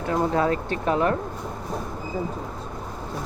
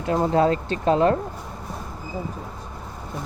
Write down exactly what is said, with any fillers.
এটার মধ্যে আরেকটি কালার